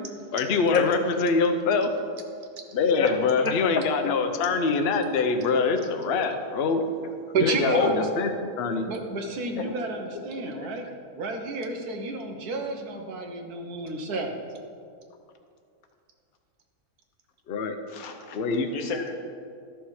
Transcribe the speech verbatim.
Or you want to represent yourself? Man, bro, if you ain't got no attorney in that day, bro, it's a wrap, bro. But you, you got no defense attorney. But, but see, you gotta understand, right? Right here, it said you don't judge nobody in no more than seven. Right. Wait, you, you said